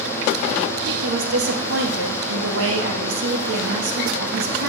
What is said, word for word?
He was disappointed in the way I received the announcement of his